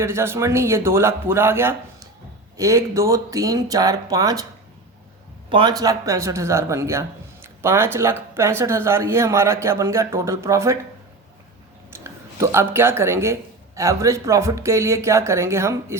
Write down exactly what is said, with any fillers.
Adjustment नहीं, ये दो लाख पूरा आ गया, एक दो तीन चार पाँच, पाँच लाख पैंसठ हज़ार बन गया। पाँच लाख पैंसठ हज़ार ये हमारा क्या बन गया, टोटल प्रॉफिट। तो अब क्या करेंगे, एवरेज प्रॉफिट के लिए क्या करेंगे हम, इस